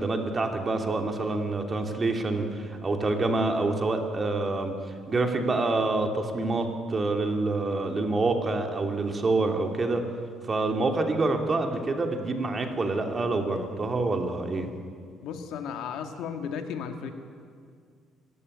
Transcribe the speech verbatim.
الخدمات بتاعتك بقى سواء مثلا ترانسليشن او ترجمه او سواء جرافيك بقى تصميمات للمواقع او للصور او كده. فالمواقع دي جربتها قبل كده؟ بتجيب معاك ولا لا لو جربتها ولا ايه؟ بص انا اصلا بدايتي مع الفريق